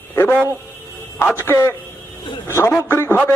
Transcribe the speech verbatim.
এবং আজকে সামগ্রিকভাবে